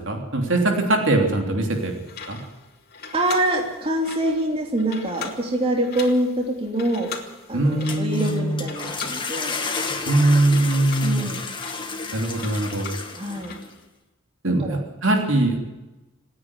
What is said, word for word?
か？でも制作過程をちゃんと見せてるんですか？ああ、完成品ですね。なんか私が旅行に行った時のあの Vlog みたいな感じで。なるほどなるほど。はい。でもやはり